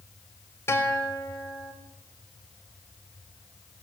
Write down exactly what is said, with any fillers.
(no speech)